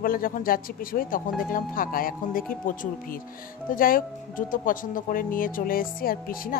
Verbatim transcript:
বেলা যখন যাচ্ছি পিসিবাড়ি তখন দেখলাম ফাঁকা, এখন দেখি প্রচুর ভিড়। তো যাই হোক জুতো পছন্দ করে নিয়ে চলে এসেছি। আর পিসি না